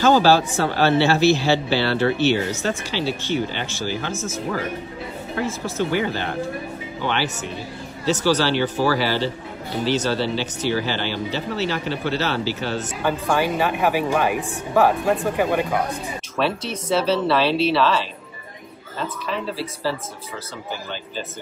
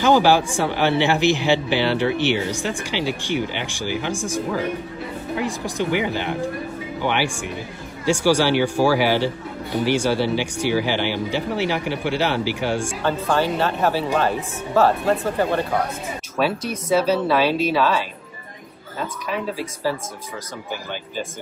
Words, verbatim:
How about some a Navi headband or ears? That's kind of cute, actually. How does this work? How are you supposed to wear that? Oh, I see. This goes on your forehead, and these are then next to your head. I am definitely not going to put it on because I'm fine not having lice, but let's look at what it costs. twenty-seven ninety-nine. That's kind of expensive for something like this.